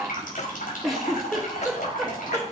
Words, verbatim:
(no speech)